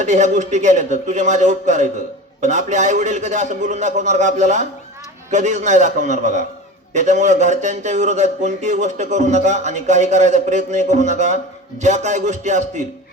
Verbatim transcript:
ह्या गोष्टी केल्या तर तुझ्या माझ्या उपकार आहेत, पण आपले आई वडील कधी असं बोलून दाखवणार का आपल्याला? कधीच नाही दाखवणार बघा. त्याच्यामुळे घरच्यांच्या विरोधात कोणतीही गोष्ट करू नका आणि काही करायचा प्रयत्न करू नका. ज्या काही गोष्टी असतील